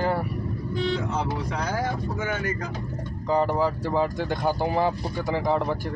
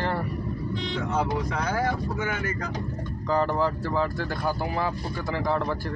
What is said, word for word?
अब होता है आपको बनाने का। कार्ड बांटते बांटते दिखाता हूँ मैं आपको कितने कार्ड बचे।